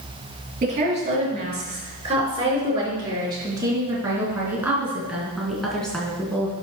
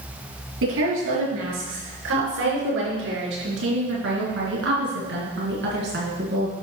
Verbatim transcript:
The carriage load of masks caught sight of the wedding carriage containing the bridal party opposite them on the other side of the bowl.